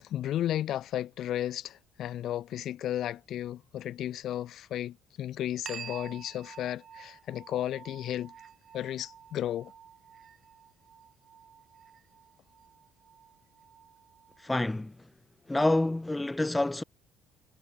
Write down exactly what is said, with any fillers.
Blue light affect rest and uh, physical active reduce of weight, increase the body suffer and quality health risk grow. Fine. Now let us also